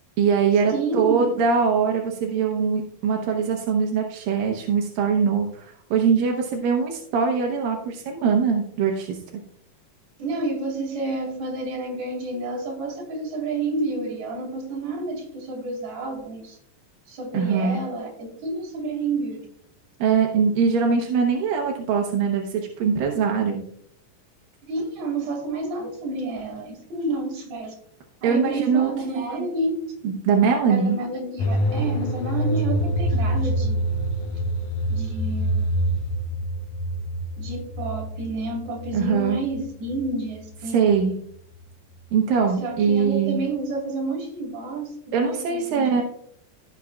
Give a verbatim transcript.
E aí era Sim, toda hora você via um- uma atualização do Snapchat, um story novo. Hoje em dia você vê um story, olha lá, por semana do artista. não, e você ser fã da Ariana Grande ainda, ela só posta coisa sobre a Beauty. Ela não posta nada, tipo, sobre os álbuns, sobre Aham. ela. É tudo sobre a Beauty. É, e geralmente não é nem ela que posta, né? Deve ser tipo empresário. Sim, ela não posta mais nada sobre ela. Isso que me dá um estresse. Eu Aí veio imagino falar da que. Melanie, Da mas a Melanie? Melanie é, é, mas a Melanie é outra pegada de, de, de pop, né? Um popzinho Aham. mais indie, assim. Sei. Então, Só que ela e também usa fazer um monte de voz, eu não sei se vocal, é.